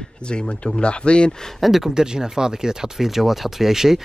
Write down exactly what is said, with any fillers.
زي ما انتم ملاحظين. عندكم درج هنا فاضي كذا تحط فيه الجوال، تحط فيه اي شيء.